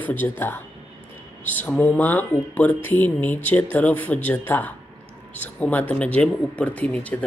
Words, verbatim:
જતા, સમૂહમાં ઉપરથી નીચે તરફ જતા, સમૂહમાં તમે જેમ ઉપરથી નીચે તરફ